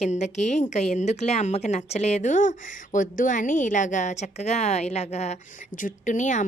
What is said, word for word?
కిందకి. ఇంకా ఎందుకులే అమ్మకి నచ్చలేదు వద్దు అని ఇలాగా చక్కగా ఇలాగా జుట్టుని